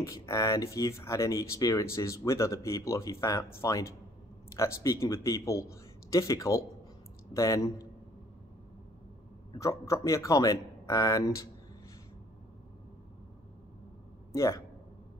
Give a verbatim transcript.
And if you've had any experiences with other people, or if you find uh, speaking with people difficult, then drop, drop me a comment, and yeah,